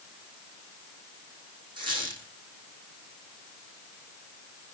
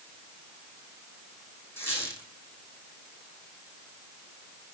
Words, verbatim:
(no speech)